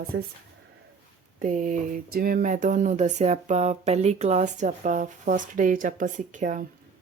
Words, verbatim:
Classes. ਤੇ ਜਿਵੇਂ ਮੈਂ ਤੁਹਾਨੂੰ ਦੱਸਿਆ ਆਪਾਂ ਪਹਿਲੀ ਕਲਾਸ 'ਚ ਆਪਾਂ ਫਸਟ ਡੇ 'ਚ ਆਪਾਂ ਸਿੱਖਿਆ